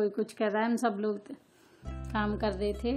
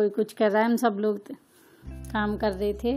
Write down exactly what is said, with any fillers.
कोई कुछ कर रहा है, हम सब लोग काम कर रहे थे।